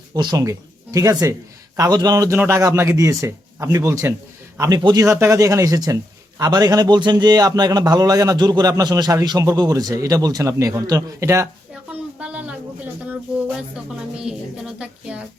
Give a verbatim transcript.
ওর সঙ্গে, ঠিক আছে? কাগজ বানানোর জন্য টাকা আপনাকে দিয়েছে, আপনি বলছেন আপনি পঁচিশ হাজার টাকা দিয়ে এখানে এসেছেন, আবার এখানে বলছেন যে আপনার এখানে ভালো লাগে না, জোর করে আপনার সঙ্গে শারীরিক সম্পর্ক করেছে, এটা বলছেন আপনি এখন। তো এটা এখন ভালো লাগবে কিনা, তোমার বউ আছে তখন আমি কেন তাকিয়া